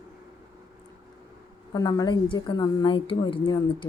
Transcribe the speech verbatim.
അപ്പം നമ്മൾ ഇഞ്ചിയൊക്കെ നന്നായിട്ട് മുരിഞ്ഞ് വന്നിട്ടുണ്ട്.